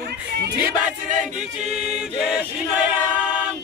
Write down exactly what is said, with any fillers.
ndibatsire ndichije zvino yangu.